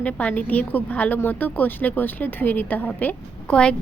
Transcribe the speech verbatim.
পানি দিয়ে খুব ভালো মতো কষলে কষলে ধুয়ে নিতে হবে। কয়েক